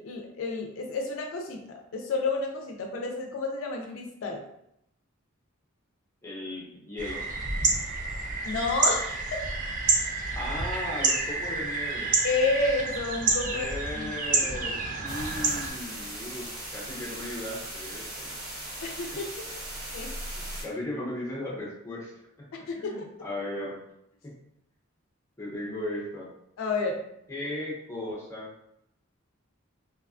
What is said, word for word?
El- el- es, es una cosita, es solo una cosita. ¿Cuál es, cómo se llama el cristal? El hielo. No, Ah, los copos de nieve. eso, un copo. Eh, sí, uf, casi que no ayudaste, ¿eh? Casi que no me dices la respuesta. A ver, te tengo esta. A ver, ¿Qué cosa